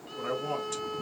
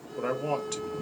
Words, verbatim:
what I want.